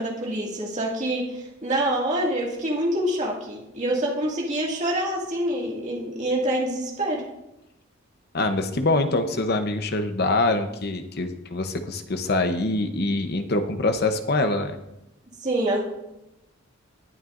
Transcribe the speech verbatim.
da polícia, só que na hora eu fiquei muito em choque e eu só conseguia chorar assim e, e, e entrar em desespero. Ah, mas que bom então que seus amigos te ajudaram, que, que, que você conseguiu sair e entrou com o processo com ela, né? Sim,